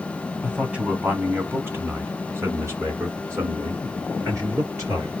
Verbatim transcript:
"I thought you were binding your books tonight," said Miss Baker suddenly, "and you look tired."